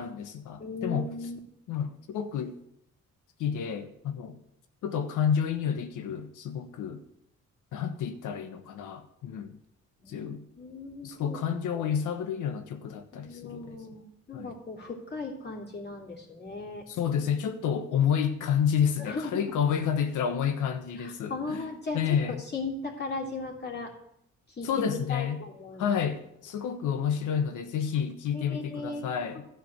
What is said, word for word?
なんですが、でも、うん、すごく好きで、あの、ちょっと感情移入できる、すごく、なんて言ったらいいのかな。うん。そういう、すごく感情を揺さぶるような曲だったりするんです。なんかこう深い感じなんですね。そうですね。ちょっと重い感じですね。軽いか重いかで言ったら重い感じです。ああ、じゃあちょっとええ、新宝島から聞いそうでてみたいとすね。思います。はい。すごく面白いので、ぜひ聞いてみてくだええ、さい。